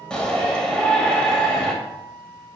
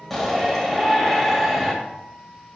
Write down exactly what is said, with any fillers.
(no speech)